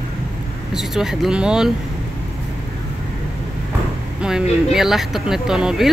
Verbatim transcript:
جيت واحد المول، المهم يلا حطتني الطوموبيل.